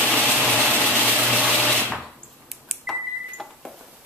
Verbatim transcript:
(no speech)